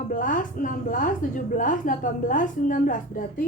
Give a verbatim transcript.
lima belas, enam belas, tujuh belas, delapan belas, sembilan belas. Berarti